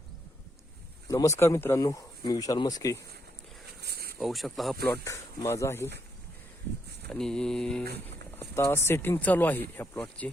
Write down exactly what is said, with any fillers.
नमस्कार मित्रांनो, मी विशाल मस्के. पाहू शकता हा प्लॉट माझा आहे आणि आता सेटिंग चालू आहे ह्या प्लॉटची.